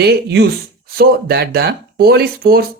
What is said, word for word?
they use so that the police force